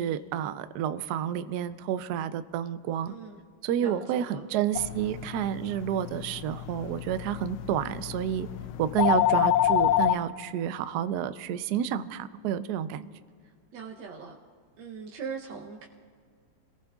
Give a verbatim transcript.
是呃楼房里面透出来的灯光，嗯，所以我会很了解了。珍惜看日落的时候。我觉得它很短，所以我更要抓住，更要去好好的去欣赏它，会有这种感觉。了解了。嗯，其实从